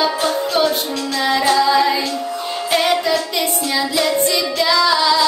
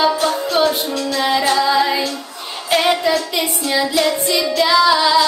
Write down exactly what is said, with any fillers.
Похож на рай, эта песня для тебя.